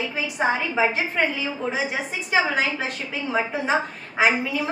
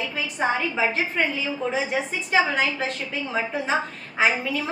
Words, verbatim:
Light weight sorry, budget ஃப்ரெண்ட்லியும் கூட. Just six double nine plus shipping மட்டும்தான். And minimum